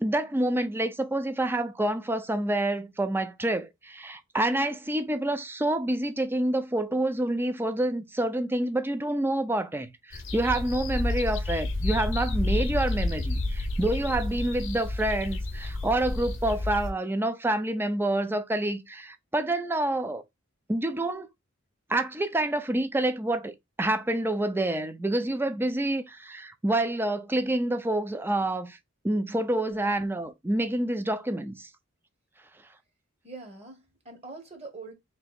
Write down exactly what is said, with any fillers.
that moment, like suppose if I have gone for somewhere for my trip, and I see people are so busy taking the photos only for the certain things, but you don't know about it. You have no memory of it. You have not made your memory, though you have been with the friends or a group of uh, you know family members or colleagues, but then uh, you don't actually kind of recollect what happened over there because you were busy while uh, clicking the folks uh, f- mm, photos and uh, making these documents. Yeah, and also the old